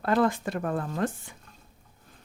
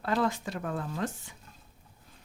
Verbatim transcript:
aralastırıp alamız.